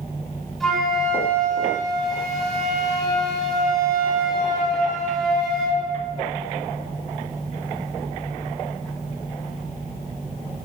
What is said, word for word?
(no speech)